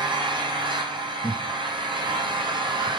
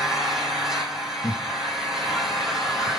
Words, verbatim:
(no speech)